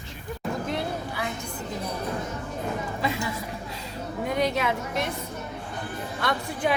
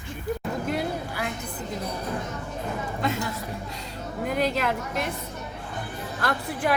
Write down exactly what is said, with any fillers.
Bugün ertesi gün oldu. Nereye geldik biz? Aksu